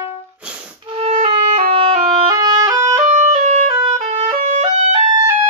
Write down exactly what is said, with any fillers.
(no speech)